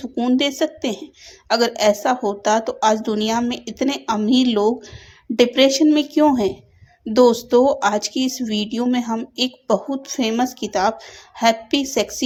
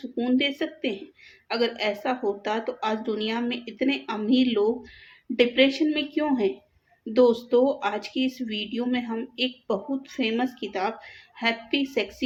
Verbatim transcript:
सुकून दे सकते हैं? अगर ऐसा होता तो आज दुनिया में इतने अमीर लोग डिप्रेशन में क्यों हैं? दोस्तों, आज की इस वीडियो में हम एक बहुत फेमस किताब हैप्पी सेक्सी